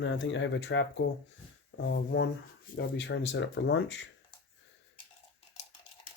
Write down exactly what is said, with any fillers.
And I think I have a Tropical uh, one that I'll be trying to set up for lunch.